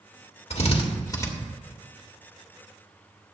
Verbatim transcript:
(no speech)